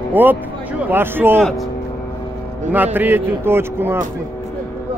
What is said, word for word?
Оп, пошел на третью точку нахуй.